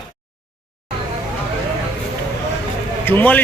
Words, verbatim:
ચુમ્માલીસ